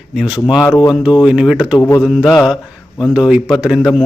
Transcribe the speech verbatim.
ನೀವು ಸುಮಾರು ಒಂದು ಇನ್ವರ್ಟರ್ ತೊಗೋಬೋದ್ರಿಂದ ಒಂದು ಇಪ್ಪತ್ತರಿಂದ